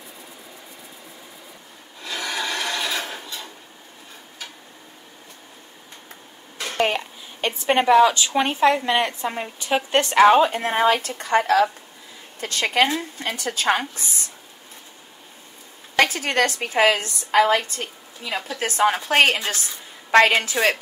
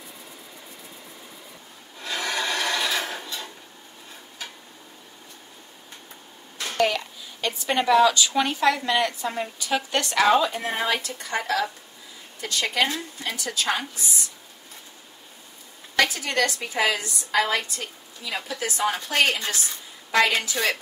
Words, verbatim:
Okay, it's been about twenty-five minutes. I'm going to took this out, and then I like to cut up the chicken into chunks. I like to do this because I like to, you know, put this on a plate and just bite into it.